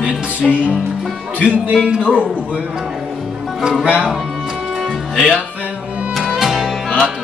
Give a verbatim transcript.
Didn't seem to be nowhere around. Hey, I found like a